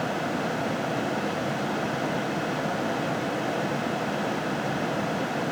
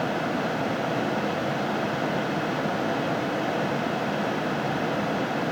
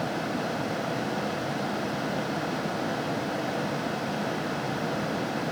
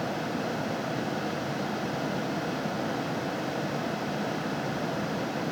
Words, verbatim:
(no speech)